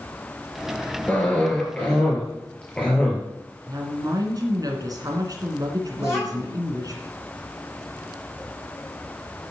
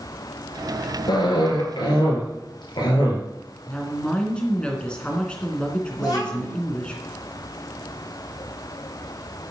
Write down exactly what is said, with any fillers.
Now mind you notice how much the luggage weighs in English.